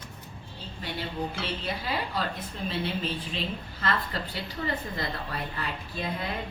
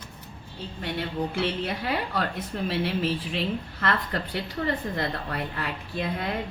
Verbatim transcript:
एक मैंने वोक ले लिया है और इसमें मैंने मेजरिंग हाफ कप से थोड़ा सा ज़्यादा ऑयल ऐड किया है।